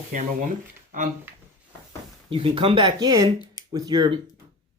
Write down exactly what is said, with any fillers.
camera woman. Um, you can come back in with your